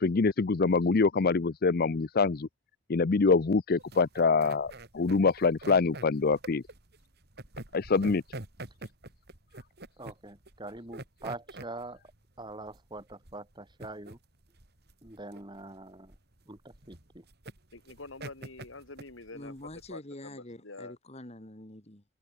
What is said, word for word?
pengine siku za magulio kama alivyosema Mnyisanzu inabidi wavuke kupata huduma fulani fulani upande wa pili. I submit. Okay, karibu Pacha, alafu atafuata Shayu, then uh, mtafiti. Niko naomba nianze mimi then Mwache Riale alikuwa na nanili